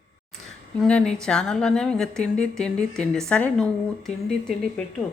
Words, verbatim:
ఇంకా నీ ఛానల్లోనే ఇంకా తిండి తిండి తిండి సరే నువ్వు తిండి తిండి పెట్టు,